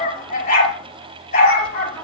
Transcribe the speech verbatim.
(no speech)